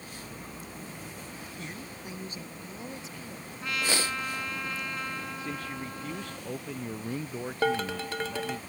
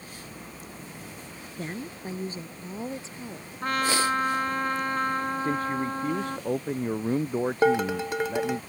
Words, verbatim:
Then, by using all its power. Since you refuse to open your room door to me, let me